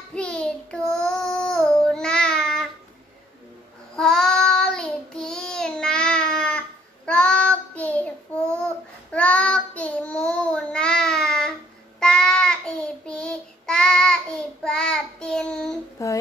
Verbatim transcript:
bituna khalidina raqifu raqimuna taibi taibatin.